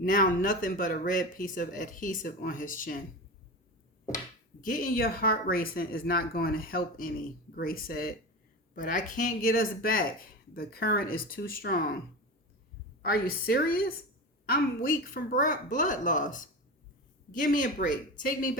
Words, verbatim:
Now nothing but a red piece of adhesive on his chin. Getting your heart racing is not going to help any, Grace said. But I can't get us back. The current is too strong. Are you serious? I'm weak from blood loss. Give me a break. Take me